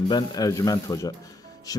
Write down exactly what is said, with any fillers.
Ben Ercüment Hoca. Şimdi